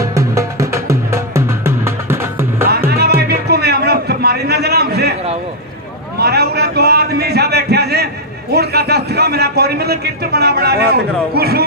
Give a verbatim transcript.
भाई बिल्कुल नहीं हम लोग तुम्हारी नजर हमसे हमारा उड़ा दो आदमी सा बैठा से उनका दस्तखत मेरा कोई मतलब किट बना बना